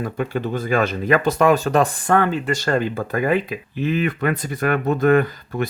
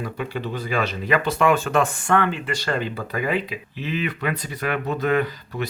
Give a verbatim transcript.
наприклад, розряджений. Я поставив сюди самі дешеві батарейки. І, в принципі, треба буде простіше.